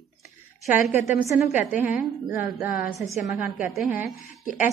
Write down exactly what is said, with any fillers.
शायर कहते हैं, मुसन्निफ कहते हैं, सैयद अहमद खान कहते हैं कि